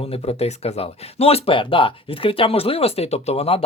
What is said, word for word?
не про те й сказали. Ну ось пер, да, відкриття можливостей, тобто вона